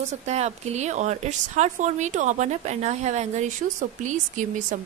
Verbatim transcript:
हो सकता है आपके लिए, और it's hard for me to open up and I have anger issues, so please give me some